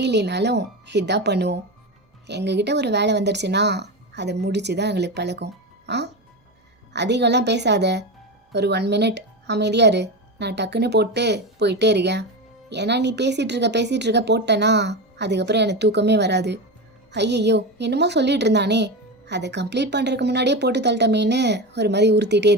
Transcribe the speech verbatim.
இல்லைனாலும் இதான் பண்ணுவோம். எங்ககிட்ட ஒரு வேலை வந்துடுச்சுன்னா அதை முடிச்சு தான் எங்களுக்கு பழக்கம். ஆ அதிகம்லாம் பேசாத, ஒரு ஒன் மினிட் அமைதியாக இரு. நான் டக்குன்னு போட்டு போயிட்டே இருக்கேன். ஏன்னா நீ பேசிகிட்டு இருக்க பேசிகிட்டு இருக்க போட்டேன்னா அதுக்கப்புறம் எனக்கு தூக்கமே வராது. ஐயையோ என்னமோ சொல்லிகிட்டு இருந்தானே, அதை கம்ப்ளீட் பண்ணுறதுக்கு முன்னாடியே போட்டு தள்ளிட்டமேன்னு ஒரு மாதிரி உறுத்திட்டே